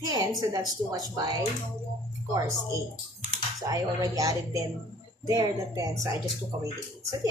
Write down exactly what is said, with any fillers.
ten, so that's too much by, of course, eight. So I already added them there, the ten, so I just took away the eight. So